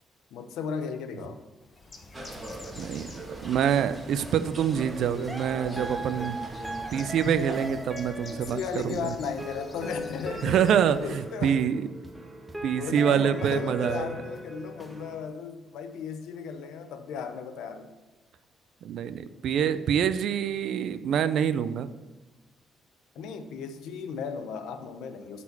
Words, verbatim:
मुझसे बुरा खेल के दिखाओ। नहीं, मैं इस पे तो तुम जीत जाओगे। मैं जब अपन पीसी पे खेलेंगे तब मैं तुमसे बात करूंगा। पी पीसी वाले पे मजा आएगा। भाई पीएसजी भी कर लेंगे तब भी हारने को तैयार है। नहीं नहीं, पीए पीएसजी मैं नहीं लूंगा। नहीं, पीएसजी मैं लूंगा, आप मुंबई लेंगे।